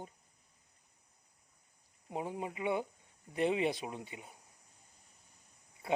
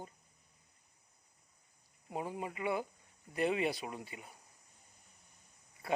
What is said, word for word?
म्हणून म्हटलं देऊया सोडून तिला.